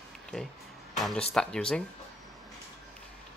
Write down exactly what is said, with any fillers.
Okay, I'm just start using.